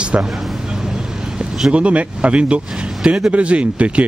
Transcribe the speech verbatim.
Secondo me, avendo, tenete presente che